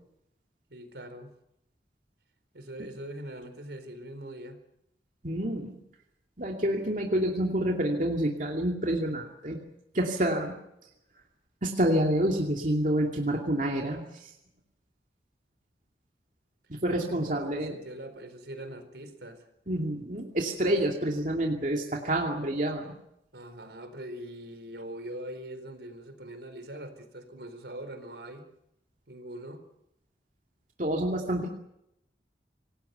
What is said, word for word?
Sí, claro. Eso, eso generalmente se decía el mismo día. Mm. Hay que ver que Michael Jackson fue un referente musical impresionante, que hasta, hasta el día de hoy sigue siendo el que marcó una era y fue responsable En el de sentido de la, esos sí eran artistas. uh, estrellas precisamente, destacaban, brillaban. Ajá, pre- y obvio ahí es donde uno se pone a analizar artistas como esos ahora, no hay ninguno. Todos son bastante